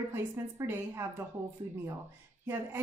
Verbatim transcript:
replacements per day have the whole food meal. If you have